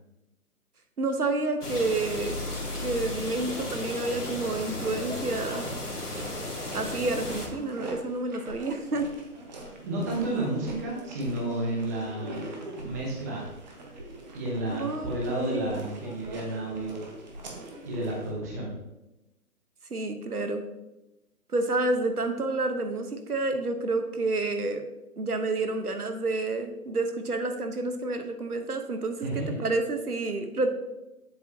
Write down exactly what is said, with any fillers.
No sabía que, que en México también había como influencia así argentina, ¿no? Eso no me lo sabía. No tanto en la música, sino en la mezcla y en la, por el Ok. lado de la ingeniería en audio y de la producción. Sí, claro. Pues sabes, de tanto hablar de música, yo creo que ya me dieron ganas de, de escuchar las canciones que me recomendaste. Entonces, ¿qué te parece si re-